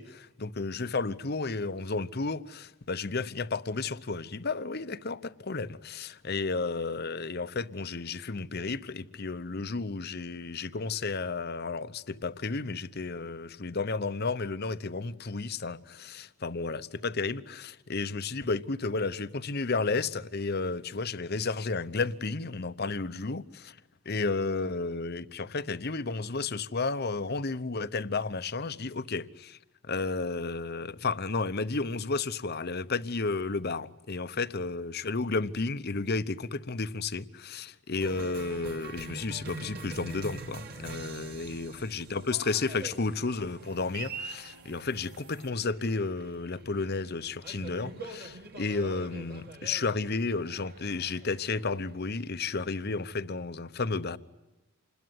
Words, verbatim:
Donc euh, je vais faire le tour et en faisant le tour, bah, je vais bien finir par tomber sur toi. Je dis bah oui d'accord, pas de problème. Et, euh, et en fait bon j'ai j'ai fait mon périple et puis euh, le jour où j'ai j'ai commencé à alors c'était pas prévu mais j'étais euh, je voulais dormir dans le nord mais le nord était vraiment pourri. C'était un- Enfin bon voilà, c'était pas terrible. Et je me suis dit bah écoute euh, voilà je vais continuer vers l'est et euh, tu vois j'avais réservé un glamping, on en parlait l'autre jour. Et, euh, et puis en fait elle dit oui bon on se voit ce soir, euh, rendez-vous à tel bar machin. Je dis ok. Euh, Enfin, non, elle m'a dit on se voit ce soir. Elle avait pas dit euh, le bar. Et en fait, euh, je suis allé au glamping et le gars était complètement défoncé. Et, euh, et je me suis dit c'est pas possible que je dorme dedans, quoi. Euh, et en fait, j'étais un peu stressé, fait que je trouve autre chose euh, pour dormir. Et en fait, j'ai complètement zappé euh, la polonaise sur Tinder. Et euh, je suis arrivé, euh, j'en- j'ai été attiré par du bruit et je suis arrivé en fait dans un fameux bar